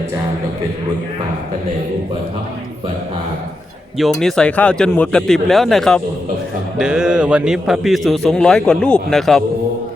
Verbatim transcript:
อาจารย์ก็เป็นบุญปากกันเลยอุปถัมภ์ประทานโยมนี่ใส่ข้าวจนหมดกระติบแล้วนะครับเด้อวันนี้พระภิกษุสงฆ์ร้อยกว่ารูปนะครับ